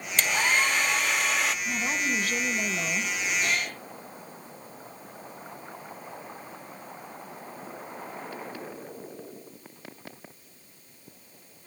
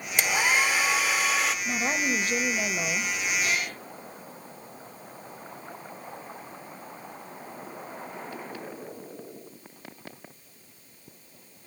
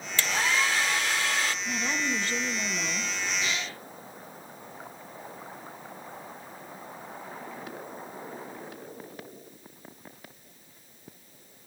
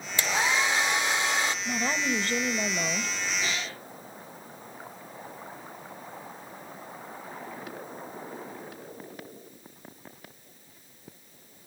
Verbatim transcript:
Marami dyan na, no?